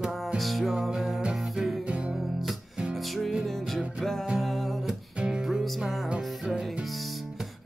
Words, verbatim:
My strawberry fields are treating you bad, bruise my face,